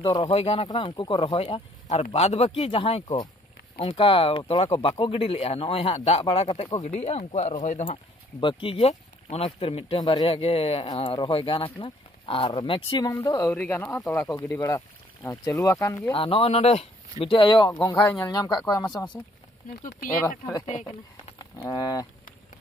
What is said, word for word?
दो रहोय गाना कना उनको को रहोया और बाद बाकी जहां को उनका तोला को बाको गिडी लेया नय हां दा बाड़ा कते को गिडीया उनको रहोय दो हां बाकी गे ओना खतिर मिटन बारिया गे रहोय गाना कना और मैक्सिमम दो औरी गाना तोला को गिडी बड़ा चलुआ कान गे नय नडे बिटे आयो गंघाय नेल नाम का को मासे मासे नुतु पिया कथा ते कना